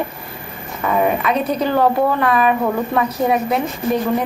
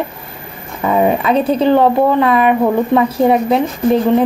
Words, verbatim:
আর আগে থেকে লবণ আর হলুদ মাখিয়ে রাখবেন বেগুনে